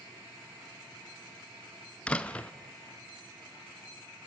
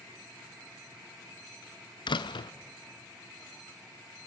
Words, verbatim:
(no speech)